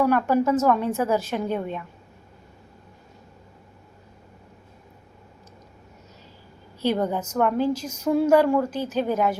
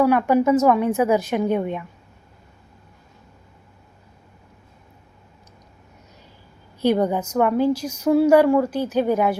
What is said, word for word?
आपण पण स्वामींचं दर्शन घेऊया. ही बघा स्वामींची सुंदर मूर्ती इथे विराज